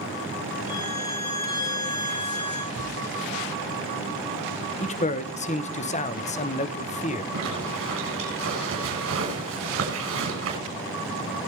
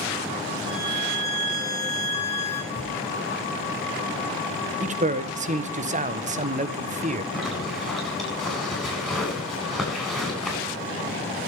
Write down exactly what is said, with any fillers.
Each bird seems to sound some note of fear.